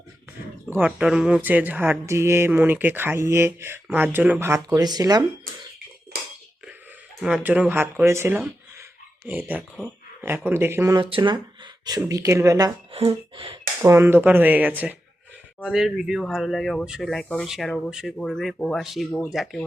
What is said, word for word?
ঘরটর মুছে ঝাড় দিয়ে মনিকে খাইয়ে মার জন্য ভাত করেছিলাম মার জন্য ভাত করেছিলাম এই দেখো এখন দেখে মনে হচ্ছে না বিকেলবেলা অন্ধকার হয়ে গেছে। আমাদের ভিডিও ভালো লাগে অবশ্যই লাইক কমেন্ট শেয়ার অবশ্যই করবে। প্রবাসী বউ যাকে